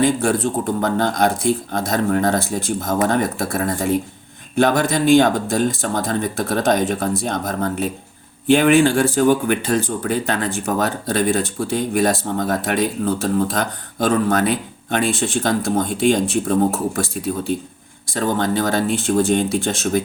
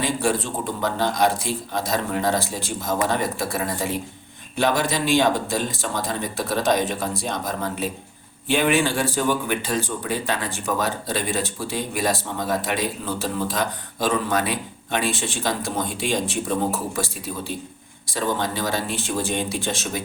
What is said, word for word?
अनेक गरजू कुटुंबांना आर्थिक आधार मिळणार असल्याची भावना व्यक्त करण्यात आली। लाभार्थ्यांनी याबद्दल समाधान व्यक्त करत आयोजकांचे आभार मानले। यावेळी नगरसेवक विठ्ठल चोपडे, तानाजी पवार, रवी रजपुते, विलास मामा गाथाडे, नूतन मुथा, अरुण माने आणि शशिकांत मोहिते यांची प्रमुख उपस्थिती होती। सर्व मान्यवरांनी शिवजयंतीच्या शुभेच्छा